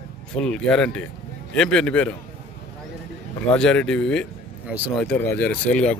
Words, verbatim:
Full guarantee. ఏం పేరు నీ పేరు? రాజారెడ్డి. అవసరం అయితే రాజారెడ్డి సేల్ కాకుండా